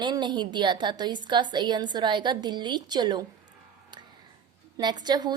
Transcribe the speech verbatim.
ने नहीं दिया था, तो इसका सही आंसर आएगा दिल्ली चलो। नेक्स्ट है हु